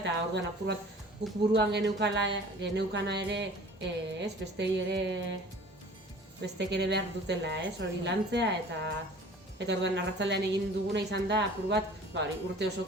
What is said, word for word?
eta orduan apur bat guk buruan geneukala, geneukana ere, ez, bestei ere, bestek ere behar dutela, ez, hori lantzea, eta eta orduan arratsaldean egin duguna izan da apur bat, ba hori, urte oso